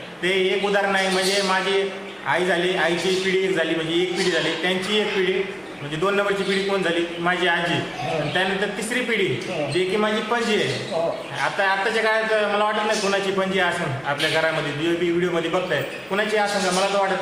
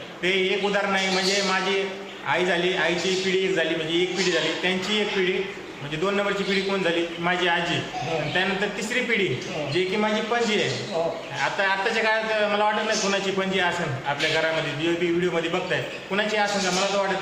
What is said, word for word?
ते एक उदाहरण आहे. म्हणजे माझी आई झाली, आईची पिढी एक झाली, म्हणजे एक पिढी झाली, त्यांची एक पिढी म्हणजे दोन नंबरची पिढी कोण झाली, माझी आजी. त्यानंतर तिसरी पिढी जे की माझी पणजी आहे. आता आताच्या काळात मला वाटत नाही कुणाची पणजी असेल आपल्या घरामध्ये, जे व्हिडिओमध्ये बघताय कुणाची असेल का, मला तर वाटत